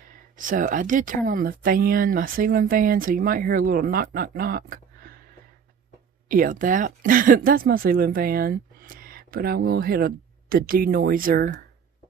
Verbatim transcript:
So I did turn on the fan, my ceiling fan, so you might hear a little knock, knock, knock. Yeah, that. That's my ceiling fan. But I will hit a, the denoiser